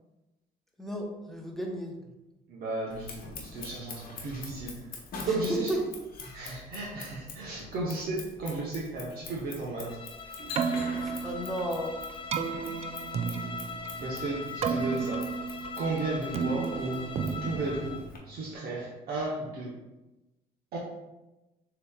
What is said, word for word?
Non, je veux gagner. Bah oui, je te cherche un truc plus difficile. Comme je sais, comme je sais que t'es un petit peu bête en maths. Oh non. Parce que je te donne ça. Combien de fois pouvez-vous soustraire un, deux